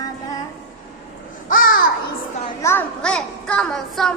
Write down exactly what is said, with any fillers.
Oh, ils sont nombreux comme ensemble.